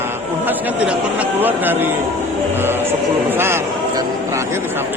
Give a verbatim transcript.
Unhas kan tidak pernah keluar dari uh, sepuluh besar dan terakhir disampaikan